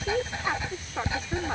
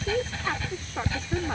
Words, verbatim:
Please have the shortest